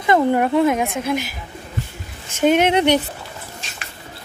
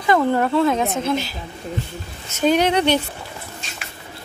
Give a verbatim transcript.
অন্যরকম হয়ে গেছে এখানে সেই রেতে দেখ